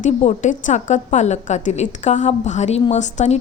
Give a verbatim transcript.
ती बोटे चाकत पालकातील इतका हा भारी मस्त आणि